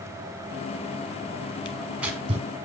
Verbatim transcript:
(no speech)